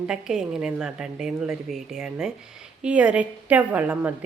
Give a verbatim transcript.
വെണ്ടയ്ക്ക എങ്ങനെ നടണ്ടേന്നുള്ളൊരു വീഡിയോ ആണ്. ഈ ഒരൊറ്റ വളം മതി